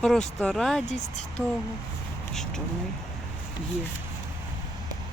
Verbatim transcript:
Просто радість того, що ми є.